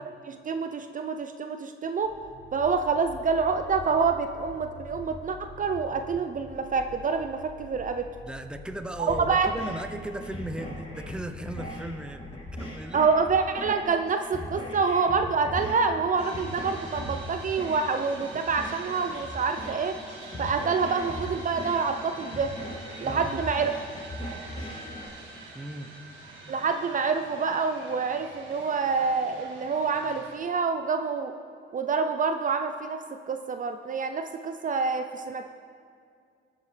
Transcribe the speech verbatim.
تشتمه تشتمه تشتمه تشتمه، فهو خلاص جاله عقده، فهو بيقوم بيقوم متنكر وقاتلهم بالمفك، ضرب المفك في رقبته. ده ده كده بقى هو بقى كده انا معاكي كده فيلم هندي، ده كده دخلنا في فيلم هندي. هو فعلا كان نفس القصه، وهو برضه قتلها، وهو الراجل ده برضه كان بلطجي وبيتابع عشانها ومش عارفه ايه، فقتلها بقى، وفضل بقى يدور على القاتل ده لحد ما عرف لحد ما عرفوا بقى، وعرف ان هو اللي هو عمله فيها، وجابوا وضربوا برضه وعمل فيه نفس القصه برضه، يعني نفس القصه في سنة